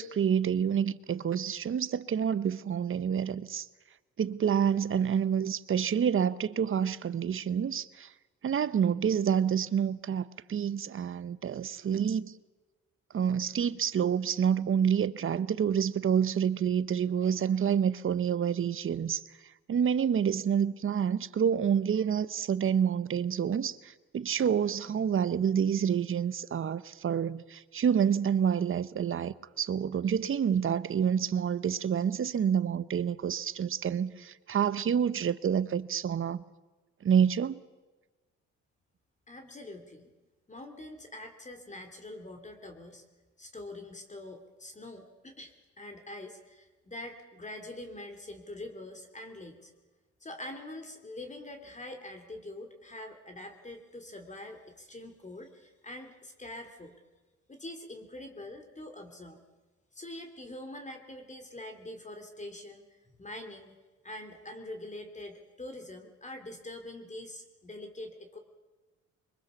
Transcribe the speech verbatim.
create a unique ecosystems that cannot be found anywhere else, with plants and animals specially adapted to harsh conditions. And I've noticed that the snow capped peaks and uh, sleep, uh, steep slopes not only attract the tourists but also regulate the rivers and climate for nearby regions. And many medicinal plants grow only in a certain mountain zones, which shows how valuable these regions are for humans and wildlife alike. So, don't you think that even small disturbances in the mountain ecosystems can have huge ripple effects on our nature? Absolutely. Mountains act as natural water towers, storing sto- snow and ice that gradually melts into rivers and lakes. So, animals living at high altitude have adapted to survive extreme cold and scare food, which is incredible to observe. So, yet human activities like deforestation, mining, and unregulated tourism are disturbing these delicate eco-